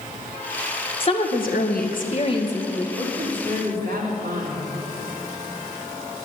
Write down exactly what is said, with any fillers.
Some of his early experiences with infants during his battle